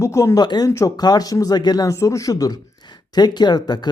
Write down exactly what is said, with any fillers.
Bu konuda en çok karşımıza gelen soru şudur. Tek yarıkta